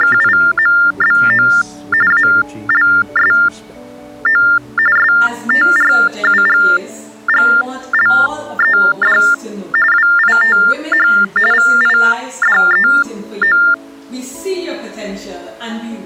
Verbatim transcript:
you to lead with kindness, with integrity, and with respect. As Minister of Gender Affairs, I want all of our boys to know that the women and girls in your lives are rooting for you. We see your potential and we